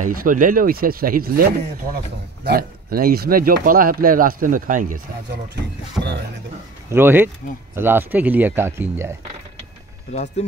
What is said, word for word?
इसको ले लो, इसे सही से ले लो थोड़ा सा। नहीं, इसमें जो पड़ा है अपने रास्ते में खाएंगे सर। चलो ठीक है। रोहित, रास्ते के लिए का किन जाए रास्ते में